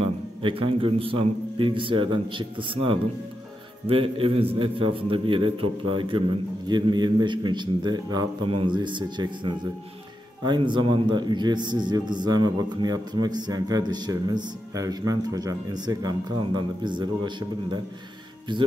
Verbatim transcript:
Ekran görüntüsünü bilgisayardan çıktısını alın ve evinizin etrafında bir yere toprağa gömün. yirmi yirmi beş gün içinde rahatlamanızı hissedeceksiniz. Aynı zamanda ücretsiz yıldızlarma bakımı yaptırmak isteyen kardeşlerimiz Ercüment Hocam Instagram kanalından da bizlere ulaşabilirler. Bize